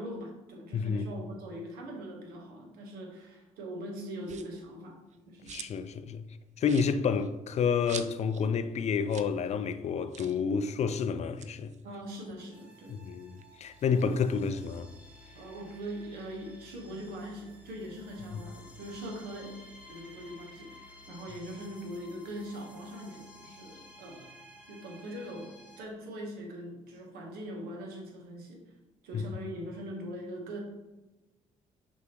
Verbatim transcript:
路嘛，就就肯定是我们走一个他们觉得比较好的，但是对我们自己有自己的想法，就是这样。是是是，所以你是本科从国内毕业以后来到美国读硕士的吗？你是？啊，是的，是的，对。嗯，那你本科读的是什么？呃，我读的呃是国际关系，就也是很相关的，就是社科类的，就是国际关系。然后研究生就读了一个更小方向一点，就是呃，就本科就有在做一些跟就是环境有关的政策分析，就相当于研究生就读了一个更